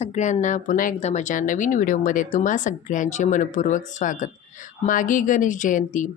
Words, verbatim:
सगळ्यांना पुन्हा एकदा माझ्या नवीन व्हिडिओमध्ये तुम्हा सगळ्यांचे मनपूर्वक स्वागत। मागे गणेश जयंती